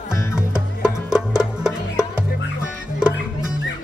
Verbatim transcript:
(no speech)